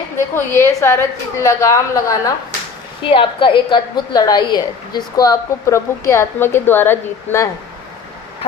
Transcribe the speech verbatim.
देखो ये सारा चीज़ लगाम लगाना कि आपका एक अद्भुत लड़ाई है जिसको आपको प्रभु की आत्मा के द्वारा जीतना है।